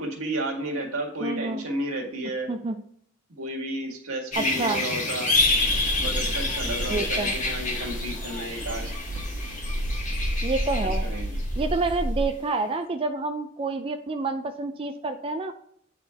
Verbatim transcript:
कुछ भी याद नहीं रहता, कोई हुँ, हुँ। टेंशन नहीं रहती है, कोई भी स्ट्रेस फील अच्छा। नहीं हो रहा होता। बहुत अच्छा-अच्छा लग रहा ये होता तो है है। कि हाँ, ये कंप्लीट करना है ये टास्क। ये तो है। ऐसा है। ये तो मैंने देखा है ना कि जब हम कोई भी अपनी मनपसंद चीज़ करते हैं ना,